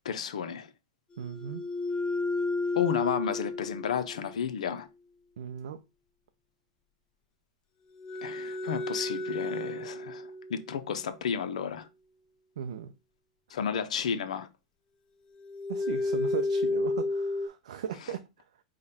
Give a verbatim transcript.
persone. Mhm. O una mamma se l'è presa in braccio, una figlia. No. Com'è possibile? Il trucco sta prima allora. Mhm. Sono andati al cinema. Eh sì, sono andato al cinema.